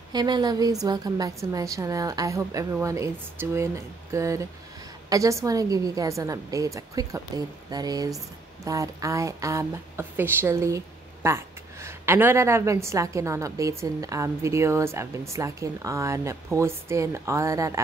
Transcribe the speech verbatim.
Hey my lovies, welcome back to my channel. I hope everyone is doing good. I just want to give you guys an update, a quick update, that is that I am officially back. I know that I've been slacking on updating um, videos, I've been slacking on posting, all of that.